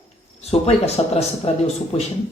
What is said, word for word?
सोपं आहे का सतरा सतरा दिवस उपोषण?